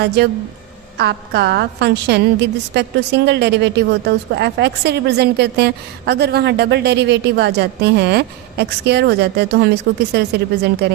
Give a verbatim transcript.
जब आपका function with respect to single derivative होता है उसको एफ एक्स से रिप्रेजेंट करते हैं। अगर वहाँ डबल डेरिवेटिव आ जाते हैं, एक्स स्क्वायर हो जाता है, तो हम इसको किस तरह से रिप्रेजेंट करें?